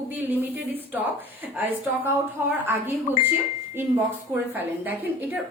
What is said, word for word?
খুবই limited stock, stock out হওয়ার আগে হচ্ছে ইনবক্স করে ফেলেন। দেখেন এটার